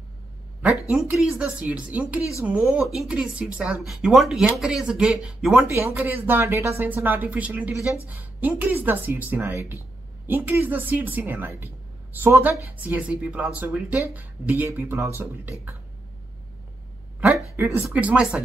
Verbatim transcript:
right? Increase the seeds, increase more, increase seeds. As you want to encourage gay, you want to encourage the data science and artificial intelligence, increase the seats in I I T, increase the seats in N I T, so that C S E people also will take, D A people also will take, right? It is, it's my suggestion.